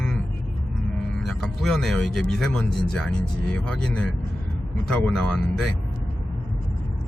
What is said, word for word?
음, 약간 뿌연해요. 이게 미세먼지인지 아닌지 확인을 못하고 나왔는데